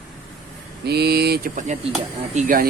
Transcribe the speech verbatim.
Ni cepatnya tiga. Nah, tiga nih.